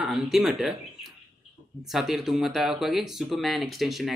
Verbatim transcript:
අන්තිමට සතියේ තුන් වතාවක් වගේ සුපර්මෑන් එක්ස්ටෙන්ෂන්